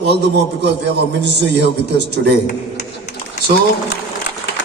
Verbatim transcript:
All the more because we have a minister here with us today. So